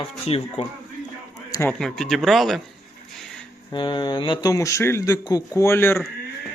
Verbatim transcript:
Автівку от ми підібрали. На тому шильдику колір